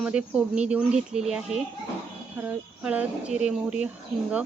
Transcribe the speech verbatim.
मध्ये फोडणी देऊन घेतलेली आहे. हळद हळद जिरे मोहरी हिंग